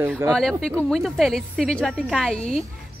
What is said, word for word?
Olha, eu fico muito feliz. Esse vídeo vai ficar aí